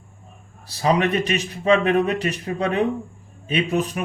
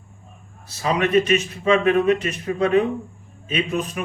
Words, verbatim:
সামনে যে test paper বেরোবে, টেস্ট পেপারেও এই প্রশ্ন